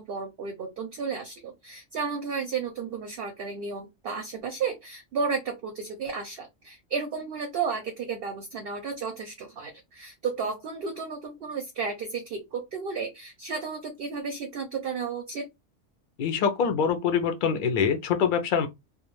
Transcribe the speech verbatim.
বড় পরিবর্তন চলে আসলো। যেমন ধরেন যে নতুন কোনো সরকারি নিয়ম বা আশেপাশে বড় একটা প্রতিযোগী আসা, এরকম হলে তো আগে থেকে ব্যবস্থা নেওয়াটা যথেষ্ট হয় না। তো তখন দ্রুত নতুন কোনো স্ট্র্যাটেজি ঠিক করতে হলে সাধারণত কিভাবে সিদ্ধান্তটা নেওয়া উচিত? এই সকল বড় পরিবর্তন এলে ছোট ব্যবসার